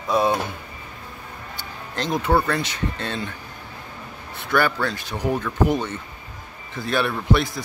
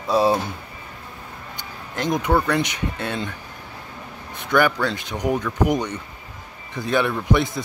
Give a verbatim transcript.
um, angle torque wrench and strap wrench to hold your pulley, because you got to replace this